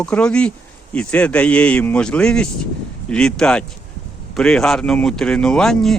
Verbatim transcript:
по крові, і це дає їм можливість літати при гарному тренуванні